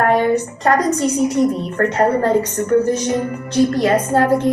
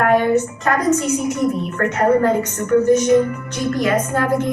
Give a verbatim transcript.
Cabin C C T V for telematic supervision, G P S navigation,